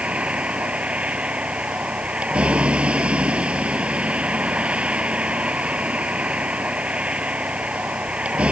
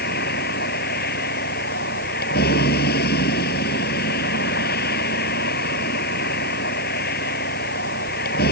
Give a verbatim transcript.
(no speech)